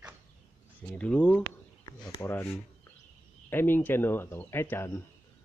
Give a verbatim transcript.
Sini dulu laporan Eming Channel atau Echan.